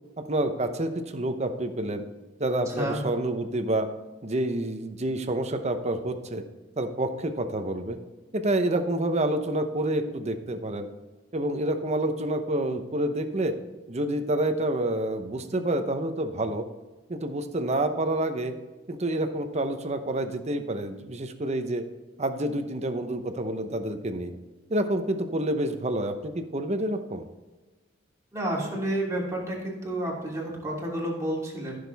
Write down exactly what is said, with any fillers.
আপনার কাছের কিছু লোক আপনি পেলেন, যারা আচ্ছা, আপনাকে সহানুভূতি বা যেই, যেই সমস্যাটা আপনার হচ্ছে তার পক্ষে কথা বলবে। এটা এরকমভাবে আলোচনা করে একটু দেখতে পারেন এবং এরকম আলোচনা ক করে দেখলে যদি তারা এটা আ বুঝতে পারে তাহলে তো ভালো। কিন্তু বুঝতে না পারার আগে কিন্তু এরকম একটা আলোচনা করা যেতেই পারে। বিশেষ করে এই যে আজ যে দুই তিন টা বন্ধুর কথা বললেন তাদেরকে নিয়ে। এরকম কিন্তু করলে বেশ ভালো হয়। আপনি কি করবেন এরকম? না আসলে ব্যাপারটা কিন্তু আপনি যখন কথাগুলো বলছিলেন